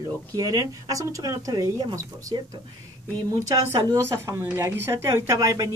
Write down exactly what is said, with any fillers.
lo quieren. Hace mucho que no te veíamos, por cierto. Y muchos saludos a Familiarízate. Ahorita va a venir